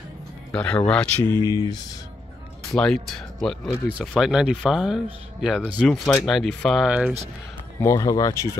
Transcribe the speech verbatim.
Got Huaraches Flight, what, what are these, a Flight ninety-fives? Yeah, the Zoom Flight ninety-fives. More Huaraches